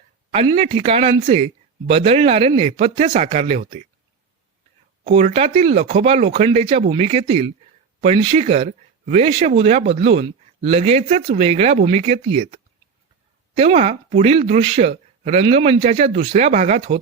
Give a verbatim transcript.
अन्य ठिकाणांचे बदलणारे नेपथ्य साकारले होते. कोर्टातील लखोबा लोखंडेच्या भूमिकेतील पणशीकर वेशभूषा बदलून लगेचच वेगळ्या भूमिकेत येत. तेव्हा पुढील दृश्य रंगमंचाच्या दुसऱ्या भागात होत